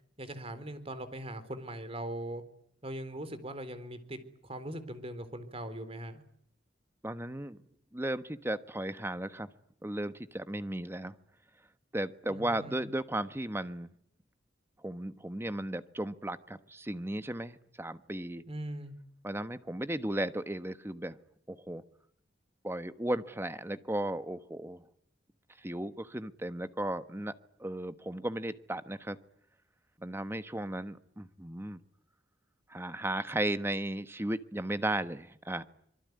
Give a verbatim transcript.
อยากจะถามนิดหนึ่งตอนเราไปหาคนใหม่เราเรายังรู้สึกว่าเรายังมีติดความรู้สึกเดิมๆกับคนเก่าอยู่ไหมครับตอนนั้นเริ่มที่จะถอยห่างแล้วครับเริ่มที่จะไม่มีแล้วแต่แต่อืว่าด้วยด้วยมความที่มันผมผมเนี่ยมันแบบจมปลักกับสิ่งนี้ใช่ไหมสามปีอืมมันทำให้ผมไม่ได้ดูแลตัวเองเลยคือแบบโอ้โฮปล่อยอ้วนแผละแล้วก็โอ้โฮสิวก็ขึ้นเต็มแล้วก็หน้าเอ่อผมก็ไม่ได้ตัดนะครับมันทำให้ช่วงนั้นอื้อฮือหาหาใครในชีวิตยังไม่ได้เลยอา